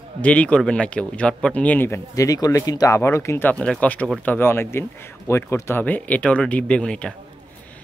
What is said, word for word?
দেরি করবেন না কেউ, ঝটপট নিয়ে নেবেন। দেরি করলে কিন্তু আবারও কিন্তু আপনাদের কষ্ট করতে হবে, অনেক দিন ওয়েট করতে হবে। এটা হলো ডিপ বেগুনিটা।